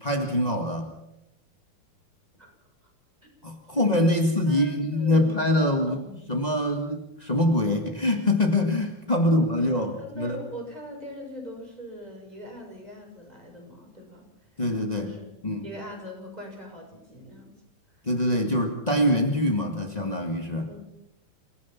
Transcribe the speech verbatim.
拍的挺好的。后面那四集那拍的什么什么鬼，看不懂了就觉得。对，我看的电视剧都是一个案子一个案子来的嘛，对吧？对对对，就是一个嗯，案子会贯穿好几集这样子。对对对，就是单元剧嘛，它相当于是。